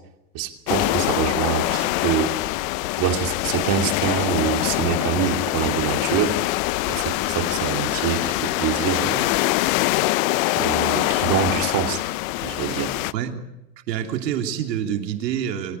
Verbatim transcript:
Ce point que ça rejoint, que voir certains instants où c'est mécanique dans la nature, c'est pour ça que c'est un métier qui fait plaisir, euh, qui donne du sens, je veux dire. Ouais, il y a un côté aussi de, de guider. Euh,